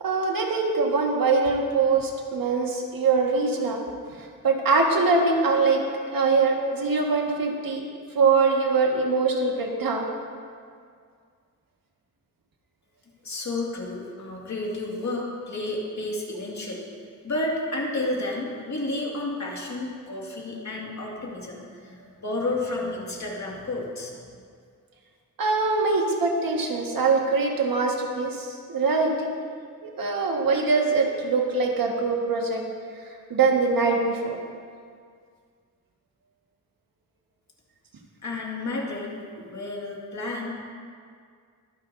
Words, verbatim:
Uh, they think one viral post means you're rich now, but actual earnings are like uh, zero point five zero for your emotional breakdown. So true. Uh, creative work play pays eventually. But until then, we live on passion, coffee, and optimism, borrowed from Instagram quotes. Uh, my expectations, I'll create a masterpiece. Reality. Uh, why does it look like a group project done the night before? And my brain will plan